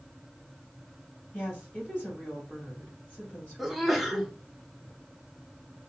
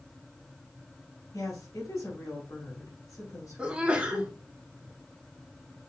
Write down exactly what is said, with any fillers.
Yes, it is a real bird. It's a those birds.